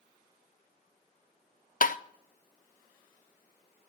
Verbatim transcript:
(no speech)